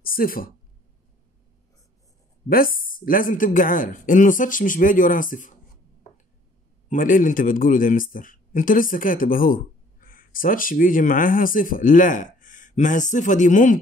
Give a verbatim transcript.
صفة، بس لازم تبقى عارف انه such مش بيجي وراها صفة. امال ايه اللي انت بتقوله ده يا مستر؟ انت لسه كاتب اهو such بيجي معاها صفة. لا، ما الصفة دي ممكن